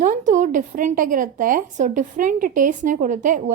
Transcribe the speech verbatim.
ಇದಂತೂ ಡಿಫ್ರೆಂಟ್ ಆಗಿರುತ್ತೆ. So different ಟೇಸ್ಟ್ನೇ ಕೊಡುತ್ತೆ.